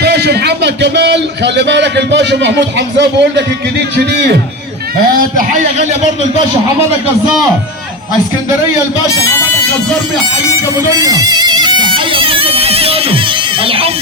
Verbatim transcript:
باشا محمد كمال، خلي بالك الباشا محمود حمزه بيقول لك الجديد شديد. آه تحيه غاليه برضه الباشا حماده الجزار اسكندريه، الباشا حماده الجزار بيحييك يا ابو دنيا، تحيه برضه بعشانه العمده.